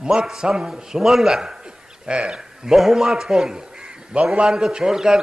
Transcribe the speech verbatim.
मत सम सुमन है, बहुमत हो गया। भगवान को छोड़कर